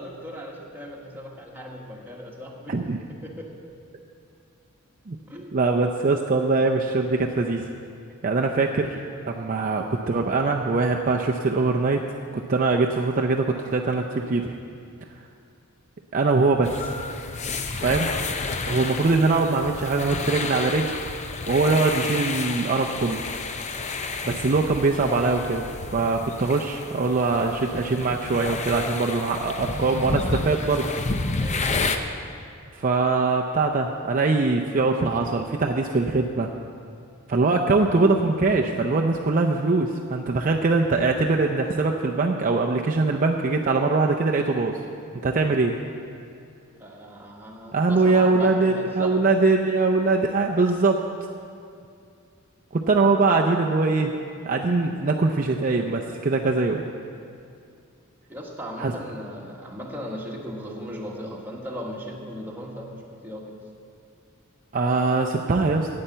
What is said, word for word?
دكتور علشان تعمل حسابك على الحقن المجهري يا صاحبي. لا بس يا اسطى والله ايام الشغل دي كانت لذيذه. يعني انا فاكر لما كنت ببقى انا وواحد بقى شفت الاوفر نايت، كنت انا جيت في فتره كده كنت طلعت انا التيم ليدر، انا وهو بس، فاهم؟ هو المفروض ان انا اقعد ما اعملش حاجه، احط رجل على رجل وهو يقعد يشيل القرف كله، بس اللي هو كان بيصعب عليا وكده، فكنت اخش اقول له اشيل اشيل معاك شويه وكده عشان برضه نحقق ارقام وانا استفاد برضه. فبتاع ده الاقي في عطله حصل، في تحديث في الخدمه، فاللي هو اكونت فودافون كاش، فاللي هو الناس كلها بفلوس، فانت تخيل كده، انت اعتبر ان حسابك في البنك او ابلكيشن البنك جيت على مره واحده كده لقيته باظ، انت هتعمل ايه؟ آه، قالوا يا حصل ولاد معايا يا بالظبط. ولاد يا ولاد آه بالظبط. كنت انا وهو بقى قاعدين اللي هو ايه، قاعدين ناكل في شتايم بس كده كذا يوم. يا اسطى عامة، حس... عامة أنا شركة فودافون مش بطيئة، فأنت لو مشيت من فودافون فأنت مش بطيئة خالص. آه سبتها يا اسطى،